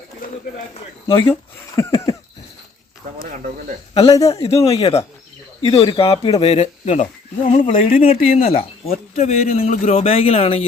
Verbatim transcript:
നോക്കിയോ. അല്ല ഇത് ഇത് നോക്കിയേട്ടാ, ഇതൊരു കാപ്പിയുടെ പേര് ഇതുണ്ടോ, ഇത് നമ്മൾ ബ്ലേഡിന് കട്ട് ചെയ്യുന്നതല്ല, ഒറ്റ പേര് നിങ്ങൾ ഗ്രോ ബാഗിലാണെങ്കിൽ